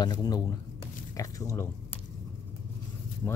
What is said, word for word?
Nó cũng nu nữa, cắt xuống luôn.